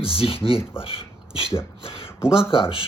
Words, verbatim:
zihniyet var. İşte buna karşı